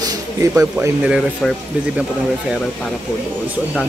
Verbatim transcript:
Ito po ay nire-refer, bibigyan po ng referral para po doon. So, ang dami